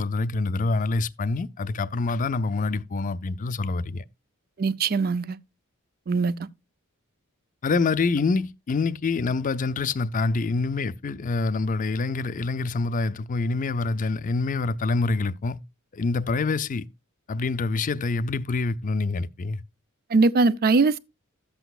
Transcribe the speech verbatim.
ஒரு தடவைக்கு ரெண்டு தடவ அனலைஸ் பண்ணி, அதுக்கப்புறமா தான் நம்ம முன்னாடி போணும் அப்டின்றத சொல்ல வர்றீங்க. நிச்சயமாங்க. உண்மதான். அதே மாரி இன்னிக் இன்னைக்கு நம்ப ஜெனரேஷன தாண்டி இன்னுமே ஃபியூ அ நம்மளுடைய இளைஞர் இளைஞர் சமுதாயத்துக்கும், இனிமே வர ஜென் இனிமே வர தலைமுறைகளுக்கும், இந்த பிரைவசி அப்டின்ற விஷயத்த எப்படி புரிய வைக்கணும்னு நீங்க நெனைக்கிறீங்க? கண்டிப்பா அந்த பிரைவசி